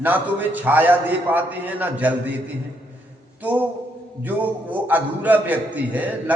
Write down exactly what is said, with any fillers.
ना तुम्हें छाया दे पाते हैं ना जल देते हैं। तो जो वो अधूरा व्यक्ति है